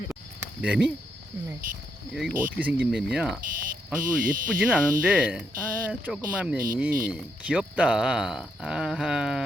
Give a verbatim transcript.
매미? 네. 야, 이거 어떻게 생긴 매미야? 아이고 예쁘지는 않은데 아 조그만 매미 귀엽다. 아하.